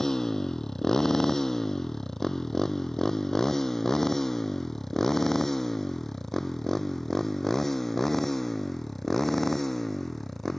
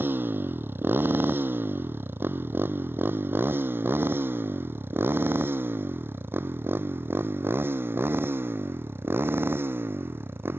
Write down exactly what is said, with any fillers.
(no speech)